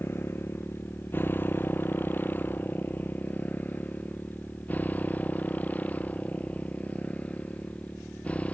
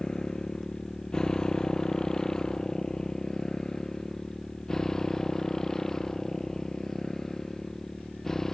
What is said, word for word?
(no speech)